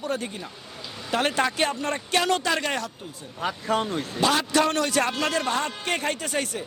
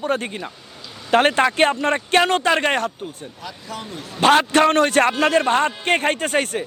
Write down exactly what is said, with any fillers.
অপরাধী কিনা, তাহলে তাকে আপনারা কেন তার গায়ে হাত তুলছেন? ভাত খাওয়ানো হয়েছে, ভাত খাওয়ানো হয়েছে। আপনাদের ভাত কে খাইতে চাইছে?